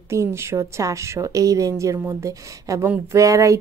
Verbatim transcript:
তিনশো চারশো এই রেঞ্জের মধ্যে এবং ভ্যারাইটি